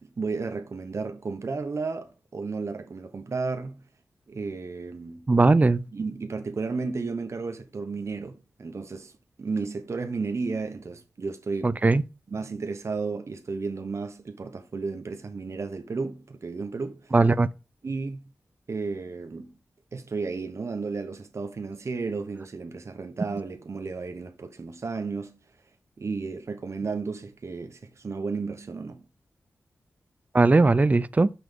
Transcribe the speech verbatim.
voy a recomendar comprarla o no la recomiendo comprar. eh, Vale, y, y particularmente yo me encargo del sector minero. Entonces, mi sector es minería, entonces yo estoy ok. más interesado y estoy viendo más el portafolio de empresas mineras del Perú, porque vivo en Perú, Vale, vale. y eh, estoy ahí, ¿no? Dándole a los estados financieros, viendo si la empresa es rentable, cómo le va a ir en los próximos años y recomendando si es que, si es que es una buena inversión o no. Vale, vale, listo.